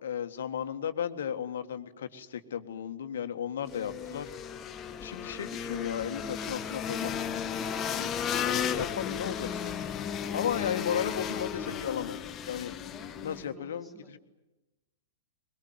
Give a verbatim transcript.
Eee, zamanında ben de onlardan birkaç istekte bulundum. Yani onlar da yaptılar. Şimdi şey düşüyor ya, evet, çalışanlar yapmamız lazım. Ama yani morali bozulabilir, yalan. Yani nasıl yapacağım? Gidip